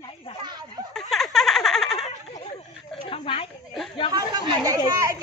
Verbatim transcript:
Không phải do không không mà vậy